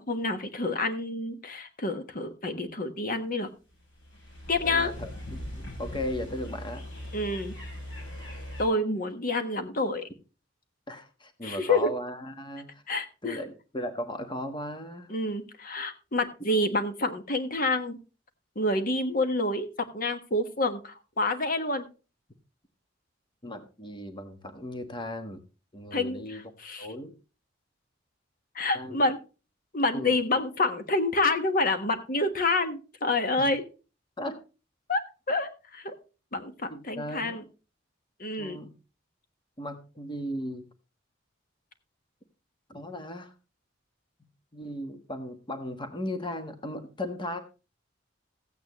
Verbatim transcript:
hôm nào phải thử ăn, thử thử phải để thử đi ăn mới được. Tiếp nhá. À, ok, giờ tới lượt bạn á. Ừ, tôi muốn đi ăn lắm rồi. Nhưng mà khó quá. Tôi lại tôi lại câu hỏi khó quá. Ừ. Mặt gì bằng phẳng thanh thang, người đi muôn lối dọc ngang phố phường. Quá dễ luôn. Mặt gì bằng phẳng như thang, người Thanh đi vòng lối. Thang. mặt mặt Ừ. gì bằng phẳng thanh thang chứ không phải là mặt như than. Trời ơi, bằng phẳng thanh Thang. thang. Ừ. Ừ. Mặt gì có là gì bằng bằng phẳng như thang à? À, mà- thanh thang.